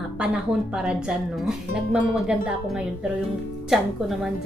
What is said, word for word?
panahon para dyan, no? Nagmamaganda ako ngayon, pero yung tiyan ko naman